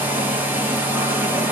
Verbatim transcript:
(no speech)